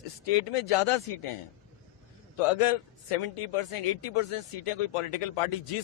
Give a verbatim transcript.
state में ज्यादा सीटें हैं, तो अगर सत्तर परसेंट अस्सी परसेंट सीटें कोई पॉलिटिकल पार्टी जीत